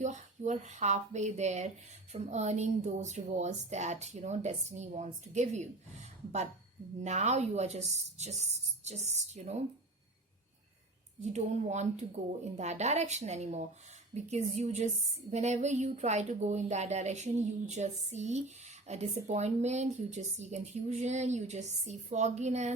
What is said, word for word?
you're you are halfway there from earning those rewards that, you know, destiny wants to give you. But now you are just just just you know, you don't want to go in that direction anymore, because you just, whenever you try to go in that direction, you just see a disappointment, you just see confusion, you just see fogginess.